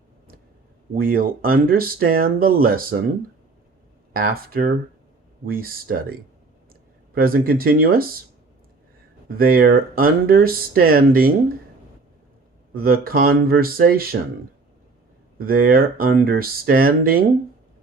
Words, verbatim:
We'll understand the lesson after we study. Present continuous. They're understanding the conversation. They're understanding